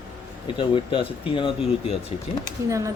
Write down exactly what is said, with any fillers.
এটা ওয়েটটা আছে তিন আনা দুই রুটি আছে, কি তিন আনা